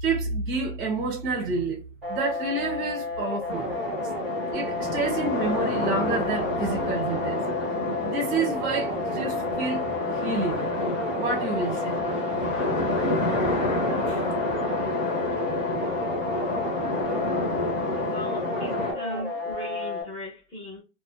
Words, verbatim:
Trips give emotional relief. That relief is powerful. It stays in memory longer than physical details. This is why trips feel healing. What you will say? So it sounds really interesting.